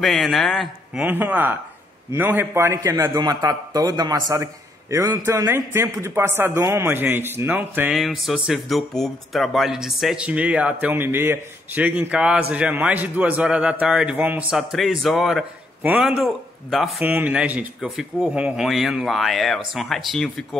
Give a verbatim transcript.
Bem, né? Vamos lá. Não reparem que a minha doma tá toda amassada. Eu não tenho nem tempo de passar doma, gente. Não tenho. Sou servidor público. Trabalho de sete e meia até uma e meia. Chego em casa, já é mais de duas horas da tarde. Vou almoçar três horas. Quando dá fome, né, gente? Porque eu fico roendo lá. É, eu sou um ratinho. Fico